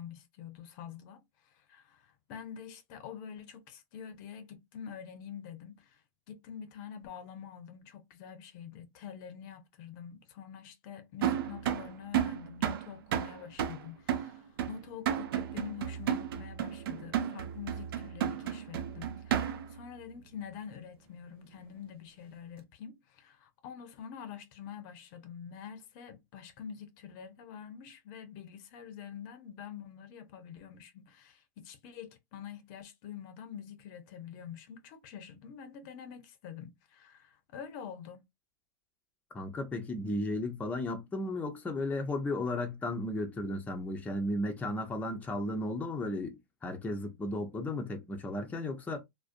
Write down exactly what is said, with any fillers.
istiyordu sazla. Ben de işte o böyle çok istiyor diye gittim öğreneyim dedim. Gittim bir tane bağlama aldım. Çok güzel bir şeydi. Tellerini yaptırdım. Sonra işte müzik notalarını öğrendim. Nota okumaya başladım. Nota okudukça benim hoşuma gitmeye başladı. Farklı müzik türlerini keşfettim. Sonra dedim ki neden üretmiyorum? Kendim de bir şeyler yapayım. Ondan sonra araştırmaya başladım. Meğerse başka müzik türleri de varmış ve bilgisayar üzerinden ben bunları yapabiliyormuşum. Hiçbir ekipmana ihtiyaç duymadan müzik üretebiliyormuşum. Çok şaşırdım. Ben de denemek istedim. Öyle oldu. Kanka peki D J'lik falan yaptın mı yoksa böyle hobi olaraktan mı götürdün sen bu işi? Yani bir mekana falan çaldığın oldu mu böyle herkes zıpladı hopladı mı tekno çalarken yoksa